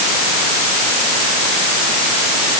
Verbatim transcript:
(no speech)